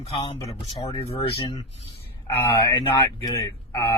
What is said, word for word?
com, but a retarded version, uh, and not good. Uh,